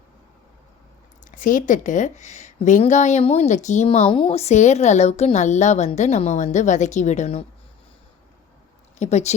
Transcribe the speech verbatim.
சேர்த்துட்டு வெங்காயமும் இந்த கீமாவும் சேர்கிற அளவுக்கு நல்லா வந்து நம்ம வந்து வதக்கி விடணும். இப்போ